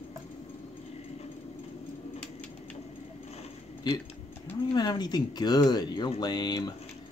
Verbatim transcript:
You, you don't even have anything good. You're lame.